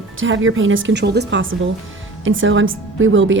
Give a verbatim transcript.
to have your pain as controlled as possible. And so I'm, we will be